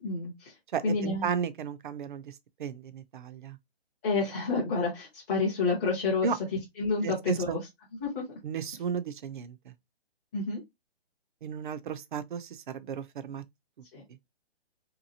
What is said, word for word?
Mh. Cioè è Quindi vent nean anni che non cambiano gli stipendi in Italia. Eh, guarda, spari sulla Croce No, Rossa, ti stendo un nel tappeto senso, rosso. nessuno dice niente. Mh-mh. In un altro stato si sarebbero fermati Sì. tutti.